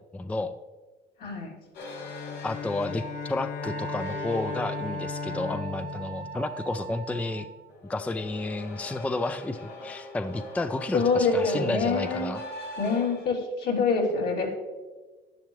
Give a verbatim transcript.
もの、はい。あとはでトラックとかの方がいいんですけど、あんまり、あの、トラックこそ本当にガソリン死ぬほど悪い。多分リッターごキロとかしかそうですよ走んないんじゃないかね。な。燃費ひどいですよね。で